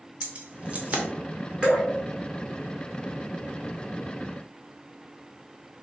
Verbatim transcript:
(no speech)